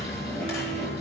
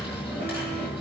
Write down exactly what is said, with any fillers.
(no speech)